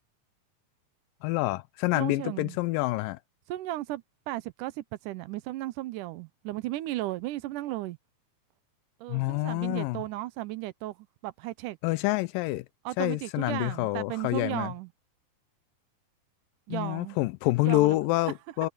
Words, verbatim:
อ๋อเหรอสนามบินก็เข้าเชิงเป็นส้มยองเหรอฮะส้มยองสักแปดสิบเก้าสิบเปอร์เซ็นต์อ่ะมีส้มนั่งส้มเดียวหรือบางทีไม่มีเลยไม่มีส้มนั่งเลยเอออ๋ซึ่งสนามบินใหอญ่โตเนาะสนามบินใหญ่โตแบบไฮเทคเออใช่ใช่ใช่ออโตเมติกสทุกอย่างนามบินเขาแต่เป็นเขาใหญ่มาก แต่เป็นช่วงยองอ๋อยองผมผมเพิ่งรู้ยองหรือ ว่าว่า